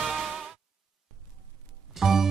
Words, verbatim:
(no speech)